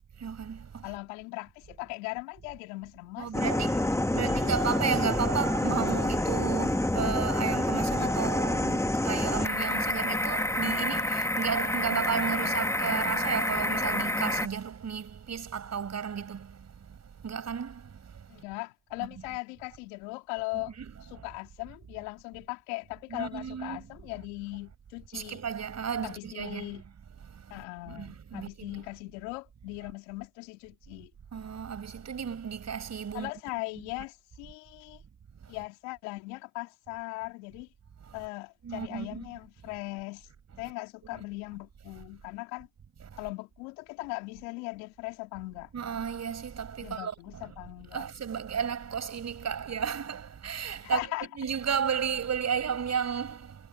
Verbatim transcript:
Silakan. Okay. Kalau paling praktis sih pakai garam aja, diremes-remes. Oh, berarti berarti nggak apa-apa ya, nggak apa-apa mau itu uh, ayam kemasan atau ayam yang segar itu di ini nggak nggak bakal ngerusak uh, rasa ya kalau misal dikasih jeruk nipis atau garam gitu, nggak kan? Nggak. Kalau misalnya dikasih jeruk, kalau hmm. suka asam ya langsung dipakai. Tapi kalau nggak hmm. suka asam ya dicuci. Skip aja. Ah, dicuci aja. Uh, hmm, habis itu dikasih jeruk, diremes-remes terus dicuci. Oh, habis itu di, dikasih bumbu. Kalau saya sih biasa belanja ke pasar, jadi uh, cari hmm. ayamnya yang fresh. Saya nggak suka beli yang beku, karena kan kalau beku tuh kita nggak bisa lihat dia fresh apa enggak. Ah iya sih, tapi kalau bagus apa enggak. Uh, sebagai anak kos ini Kak ya, tapi juga beli beli ayam yang